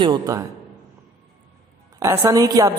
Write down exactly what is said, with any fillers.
होता है। ऐसा नहीं कि आप